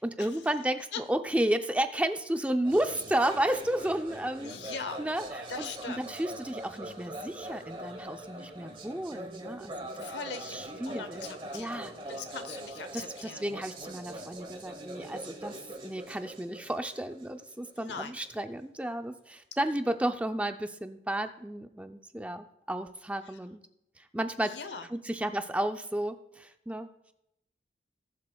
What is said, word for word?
Und irgendwann denkst du: „Okay, jetzt erkennst du so 'n Muster“, weißt du, so 'n, ähm, Ja, ne? das Und und dann stimmt. fühlst du dich auch nicht mehr sicher in deinem Haus und nicht mehr wohl, ne? Also, das ist Völlig schwierig. Ja. unakzeptabel. Das kannst du nicht Des akzeptieren. deswegen habe ich zu meiner Freundin gesagt: „Ne, also das ne, kann ich mir nicht vorstellen, ne? Das ist dann Nein. anstrengend, ja, das dann lieber doch noch mal 'n bisschen warten und ja, ausharren und manchmal Ja. tut sich ja was auf so, ne?“